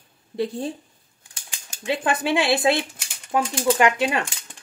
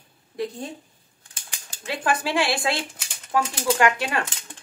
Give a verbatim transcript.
देखिए ब्रेकफास्ट में ना ऐसा ही पंपकिन को काट के ना